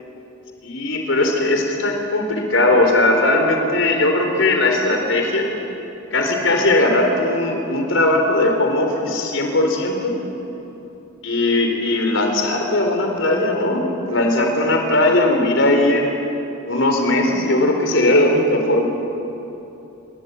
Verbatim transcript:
Sí, pero es que, es que está complicado, o sea, realmente yo creo que la estrategia, casi casi agarrarte un, un trabajo de home office cien por ciento y, y lanzarte a una playa, ¿no? Lanzarte a una playa, vivir ahí unos meses, yo creo que sería lo mejor.